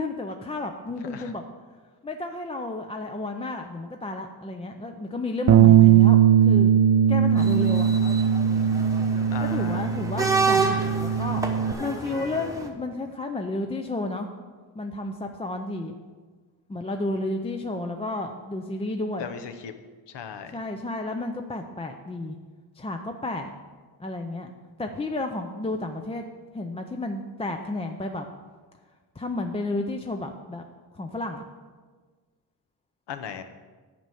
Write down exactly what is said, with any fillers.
แต่ว่าฆ่าแบบมุมมุมแบบไม่ต้องให้เราอะไรอวอยมากเดี๋ยวมันก็ตายละอะไรเงี้ยแล้วมันก็มีเรื่องใหม่ๆแล้วคือแก้ปัญหาเร็วๆอ่ะก็ถือว่าถือว่าแล้วก็มันฟิลเรื่องมันคล้ายๆเหมือนเรียลลิตี้โชว์เนาะมันทำซับซ้อนดีเหมือนเราดูเรียลลิตี้โชว์แล้วก็ดูซีรีส์ด้วยแต่มีสคริปต์ใช่ใช่ใช่แล้วมันก็แปลกๆดีฉากก็แปลกอะไรเงี้ยแต่พี่เวลาของดูต่างประเทศเห็นมาที่มันแตกแขนงไปแบบทำเหมือนเป็นเรียลลิตี้โชว์แบบแบบของฝรั่งอันไหน